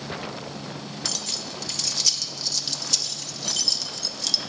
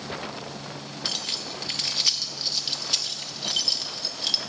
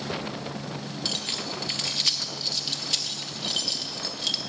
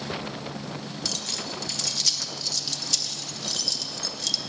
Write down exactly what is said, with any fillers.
(no speech)